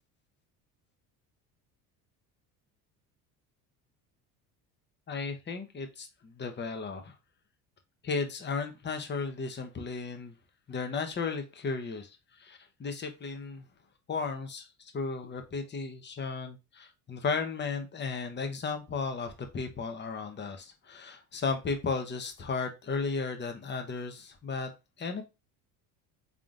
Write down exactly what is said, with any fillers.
I think it's developed. Kids aren't naturally disciplined, they're naturally curious. Discipline forms through repetition, environment, and example of the people around us. Some people just start earlier than others, but any